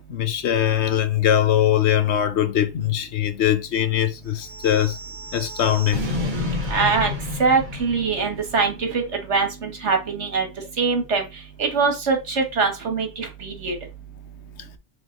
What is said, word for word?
Michelangelo, Leonardo da Vinci, their genius is just astounding. Exactly, and the scientific advancements happening at the same time. It was such a transformative period.